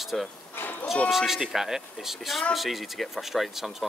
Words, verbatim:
to, to obviously stick at it. It's, it's, it's easy to get frustrated sometimes.